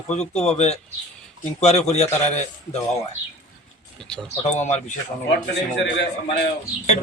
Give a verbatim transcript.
উপযুক্তভাবে ইনকোয়ারি করিয়া তারারে দেওয়া হয়। ওটাও আমার বিশেষ অনুরোধ।